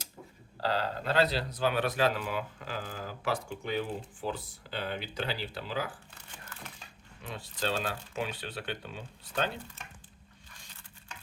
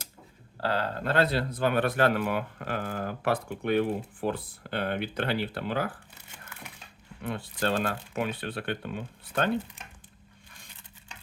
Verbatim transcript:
Наразі з вами розглянемо пастку клеєву Force від тарганів та мурах. Ось це вона повністю в закритому стані.